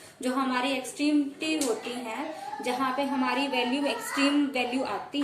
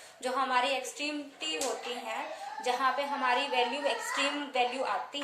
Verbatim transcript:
जो हमारी एक्सट्रीमिटी होती है, जहाँ पे हमारी वैल्यू एक्सट्रीम वैल्यू आती